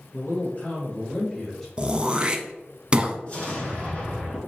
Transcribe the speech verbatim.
the little town of Olympia is